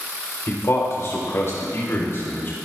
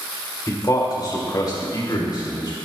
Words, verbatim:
He fought to suppress the ignorance in his